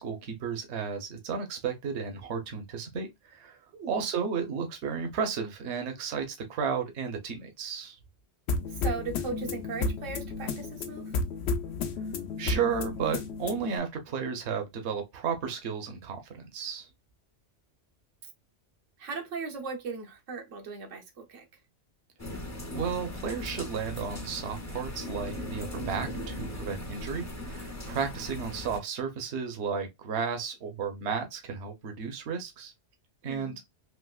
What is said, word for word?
goalkeepers as it's unexpected and hard to anticipate. Also, it looks very impressive and excites the crowd and the teammates. So, do coaches encourage players to practice this move? Sure, but only after players have developed proper skills and confidence. How do players avoid getting hurt while doing a bicycle kick? Well, players should land on soft parts like the upper back to prevent injury. Practicing on soft surfaces like grass or mats can help reduce risks. And